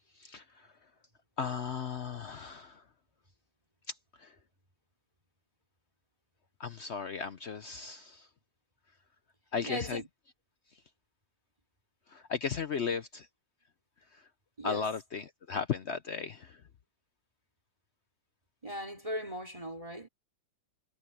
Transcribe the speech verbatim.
Uh, I'm sorry. I'm just. I guess Yes, I. it's, I guess I relived a lot of yes. things that happened that day. Yeah, and it's very emotional, right?